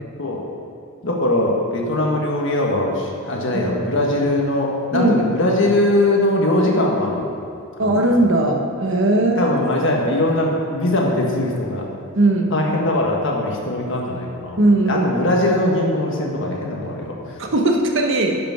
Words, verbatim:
えっと、だからベトナム料理屋はあるし、あ、じゃないや、ブラジルの、なんとね、うん。ブラジルの領事館もある感あ、あじ。るんだ。へ多分あれえ。じゃないかな、いろんなビザの手続きとかうん。大変だから多分人に行かんじゃないかな。で、あうん。とブラジルの銀行の線とかね、変なとこあるよ。本当に。